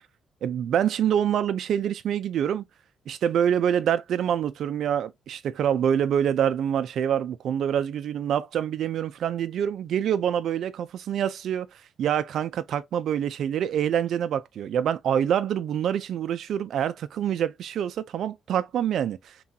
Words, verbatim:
E, ben şimdi onlarla bir şeyler içmeye gidiyorum. İşte böyle böyle dertlerimi anlatıyorum ya, işte kral böyle böyle derdim var, şey var, bu konuda biraz üzgünüm, ne yapacağım bilemiyorum falan diye diyorum. Geliyor bana böyle kafasını yaslıyor. Ya kanka takma böyle şeyleri, eğlencene bak diyor. Ya ben aylardır bunlar için uğraşıyorum. Eğer takılmayacak bir şey olsa tamam, takmam yani.